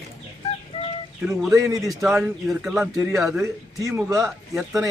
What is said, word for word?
திரு உதயநிதி ஸ்டாலின் இதற்கெல்லாம் தெரியாது. திமுக எத்தனை